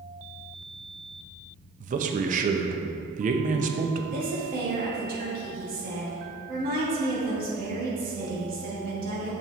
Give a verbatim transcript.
Thus reassured, the ape-man spoke to him. This affair of the turkey, he said, reminds me of those buried cities that have been dug